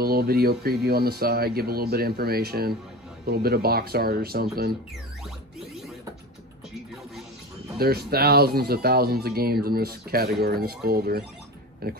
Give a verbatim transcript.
A little video preview on the side, give a little bit of information, a little bit of box art or something. There's thousands of thousands of games in this category, in this folder. And of course,